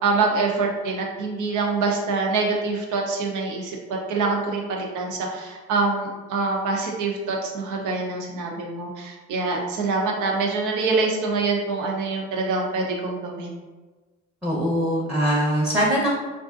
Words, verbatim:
ah, mag-effort din at hindi lang basta negative thoughts yung naiisip ko at kailangan ko rin palitan sa, um, ah, positive thoughts 'no, kagaya ng sinabi mo. Kaya salamat, ah, medyo na-realize ko ngayon kung ano yung talagang puwede kong gawin. Oo, ah, sana